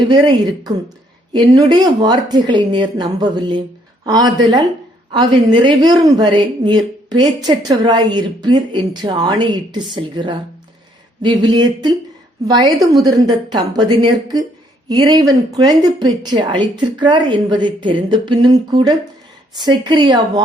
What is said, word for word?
நிறைவேற இருக்கும். என்னுடைய வார்த்தைகளை நீர் நம்பவில்லை, ஆதலால் அவை நிறைவேறும் வரை நீர் பேச்சற்றவராய் இருப்பீர் என்று ஆணையிட்டு செல்கிறார். விவிலியத்தில் வயது முதிர்ந்த தம்பதியினருக்கு இறைவன் குழந்தை பெற்று அளித்திருக்கிறார் என்பதை தெரிந்த பின்னும் கூட செக்கரியா